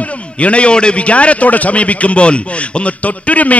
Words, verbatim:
ഇണയോട് വികാരത്തോടെ സമീപിക്കുമ്പോൾ ഒന്ന് തൊട്ടുരുമി